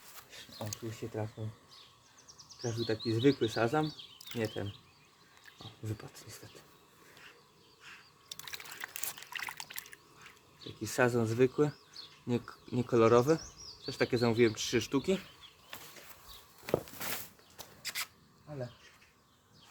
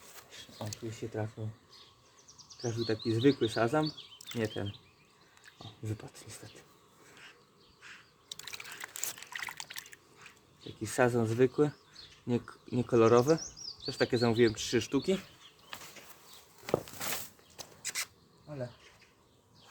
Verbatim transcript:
O, tu się trafił. Trafił taki zwykły sazam. Nie ten. O, wypadł niestety. Taki sazon zwykły, nie, nie kolorowy. Też takie zamówiłem trzy sztuki. Ale